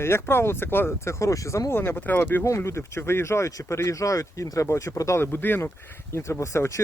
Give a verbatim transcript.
Як правило, це, це хороші замовлення, бо треба бігом, люди чи виїжджають, чи переїжджають, їм треба, чи продали будинок, їм треба все очистити.